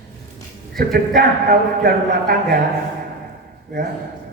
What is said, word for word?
sedekah kalau sudah rumah tangga, ya,